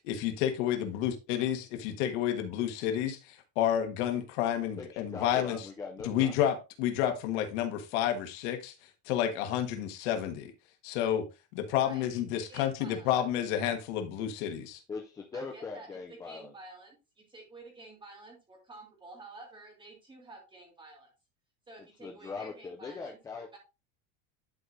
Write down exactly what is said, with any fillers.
if you take away the blue cities, if you take away the blue cities, our gun crime and, and violence, we, got no we dropped we dropped from like number five or six to like one hundred seventy. So the problem isn't this country. The problem is a handful of blue cities. It's the Democrat gang, the violence. gang violence. You take away the gang violence, we're comparable. However, they too have gang violence. So if it's you take away their gang violence, they got Cal-